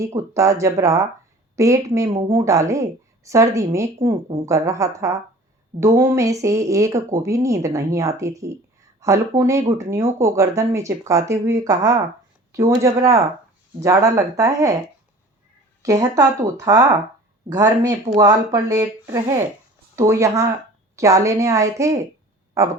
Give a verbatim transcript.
कुत्ता जबरा पेट में मुंह डाले सर्दी में कूं कूं कर रहा था। दो में से एक को भी नींद नहीं आती थी। हल्कू ने घुटनियों को गर्दन में चिपकाते हुए कहा, क्यों जबरा, जाड़ा लगता है? कहता तो था घर में पुआल पर लेट रहे, तो यहाँ क्या लेने आए थे? अब